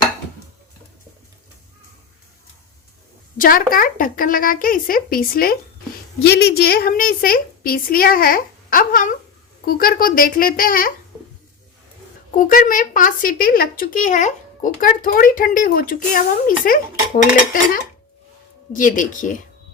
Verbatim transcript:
Jar का ढक्कन लगा के इसे पीस ले। ये लीजिए, हमने इसे पीस लिया है। अब हम कुकर को देख लेते हैं। कुकर में पांच सीटी लग चुकी है। कुकर थोड़ी ठंडी हो चुकी है। अब हम इसे खोल लेते हैं। ये देखिए,